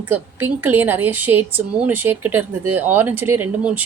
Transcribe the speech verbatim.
பிங்க்லேயே நிறைய ஷேட்ஸ் மூணு ஷேட் கிட்ட இருந்தது, ஆரஞ்சுலேயே ரெண்டு மூணு